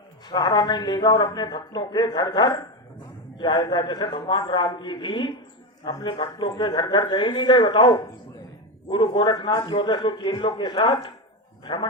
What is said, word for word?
सहारा नहीं लेगा और अपने भक्तों के घर घर जाएगा। जैसे भगवान राम जी भी अपने भक्तों के घर घर गए नहीं गए, बताओ। गुरु गोरखनाथ चौदह सौ चेलों के साथ भ्रमण